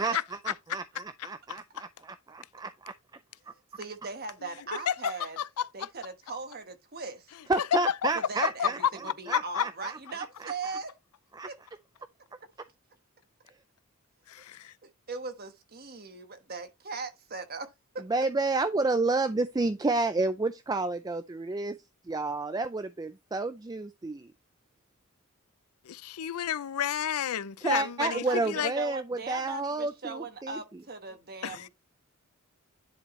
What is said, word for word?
See, if they had that iPad, they could have told her to twist. So then everything would be all right. You know what I'm saying? It was a scheme that Kat set up. Baby, I would have loved to see Kat and Which Call It go through this, y'all. That would have been so juicy. She would have ran. Kat would have ran like, with that whole showing up to the damn